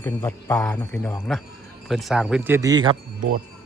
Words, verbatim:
เป็นวัดป่าเนาะพี่น้องนะเพิ่นสร้างเป็นเจดีย์ครับโบสถ์